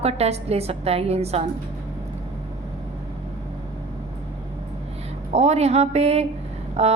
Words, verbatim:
का टेस्ट ले सकता है ये इंसान। और यहाँ पे